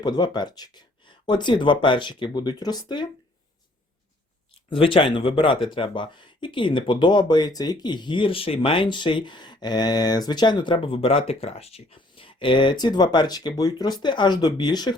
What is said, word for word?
по два перчики. Оці два перчики будуть рости. Звичайно, вибирати треба, який не подобається, який гірший, менший. Звичайно, треба вибирати кращий. Ці два перчики будуть рости аж до більших,